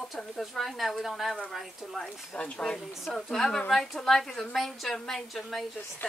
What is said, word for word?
Because right now we don't have a right to life. That's really. Right. So to mm-hmm. have a right to life is a major, major, major step.